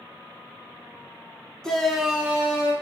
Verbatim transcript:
Yeah.